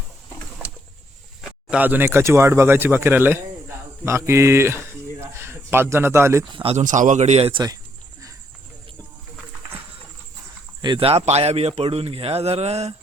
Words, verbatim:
आता अजून एकाची वाट बघायची बाकी राहिलंय. बाकी पाच जण तर आलीत, अजून सहावा गडी यायचा आहे. हे जा पाया बिया पडून घ्या जरा.